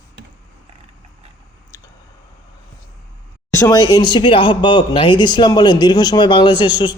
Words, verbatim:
এ সময় এনসিপির আহ্বায়ক নাহিদ ইসলাম বলেন, দীর্ঘ সময় বাংলাদেশের সুস্থ